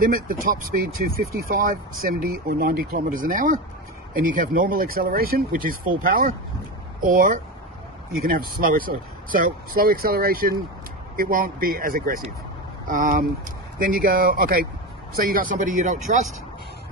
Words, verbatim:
Limit the top speed to fifty-five, seventy or ninety kilometers an hour, and you can have normal acceleration, which is full power, or you can have slow acceleration. So slow acceleration, it won't be as aggressive. Um, then you go, okay, say you got somebody you don't trust,